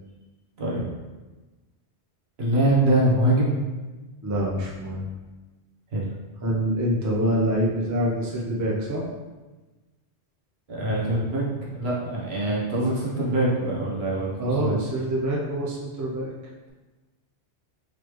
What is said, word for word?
طيب، اللاعب ده مهاجم؟ لا مش مهم. حلو. هل انت بقى اللعيب بتاعك ده سيرد باك صح؟ آه ثيرد باك؟ لا، يعني انت قصدك سنتر باك ولا ولا نص اه ملعب؟ السيرد باك هو السنتر باك.